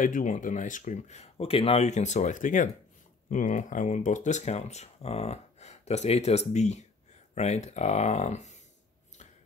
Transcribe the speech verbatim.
I do want an ice cream. Okay, now you can select again. You know, I want both discounts. Uh, test A, test B, right? Um,